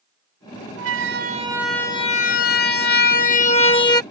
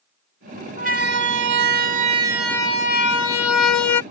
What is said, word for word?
(no speech)